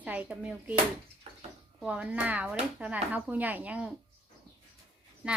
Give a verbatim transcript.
ใส่กับมิลกี้เพราะว่ามันหนาวเลยขนาดเฮาผู้ใหญ่ยัง